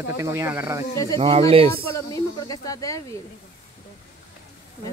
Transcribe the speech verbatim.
Te tengo bien agarrada aquí. No hables. Por lo mismo, porque estás débil.